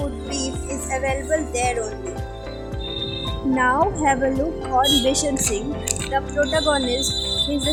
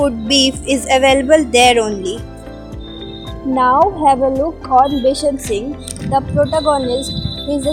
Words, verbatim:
food beef is available there only. Now have a look on Bishan Singh, the protagonist, who is the